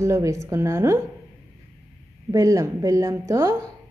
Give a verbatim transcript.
లో వేసుకున్నాను బెల్లం బెల్లంతో